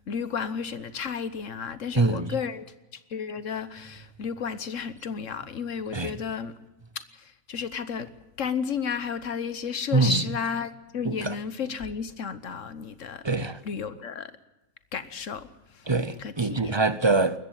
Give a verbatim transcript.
旅馆会选的差一点啊。但是我嗯个人觉得旅馆其实很重要，因为我觉得就是它的干净啊，还有它的一些设施嗯，啊，就也能非常影响到你的对旅游的感受对，和以及体验。它的